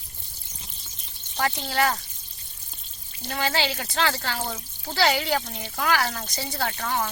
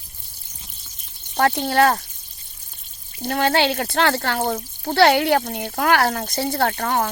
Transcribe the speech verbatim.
பார்த்தீங்களா? இந்த மாதிரி தான் எலி கடிச்சிடும். அதுக்கு நாங்கள் ஒரு புது ஐடியா பண்ணியிருக்கோம், அதை நாங்கள் செஞ்சு காட்டுறோம்.